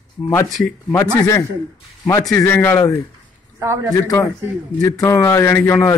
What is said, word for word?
ਮਾਛੀ ਮਾਛੀ ਸਿੰਘ ਮਾਛੀ ਸਿੰਘ ਵਾਲਾ ਦੇ ਜਿੱਥੋਂ ਜਿੱਥੋਂ ਦਾ ਯਾਨੀ ਕਿ ਉਹਨਾਂ ਦਾ